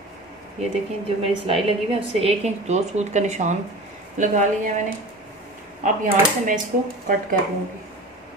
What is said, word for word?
ये देखिए जो मेरी सिलाई लगी हुई है उससे एक इंच दो सूत का निशान लगा लिया मैंने। अब यहाँ से मैं इसको कट कर लूँगी।